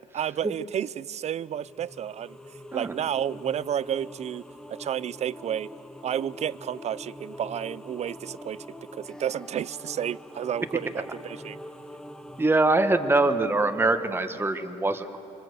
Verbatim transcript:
uh, but it tasted so much better. And like now, whenever I go to a Chinese takeaway, I will get Kung Pao chicken, but I am always disappointed because it doesn't taste the same as I've got it back in Beijing. Yeah, I had known that our Americanized version wasn't